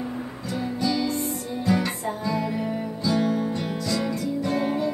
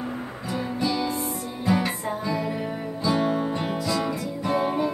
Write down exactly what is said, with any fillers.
(no speech)